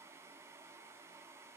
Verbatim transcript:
(no speech)